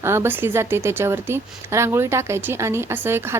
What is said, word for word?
बसली जाते त्याच्यावरती रांगोळी टाकायची आणि असं एक हात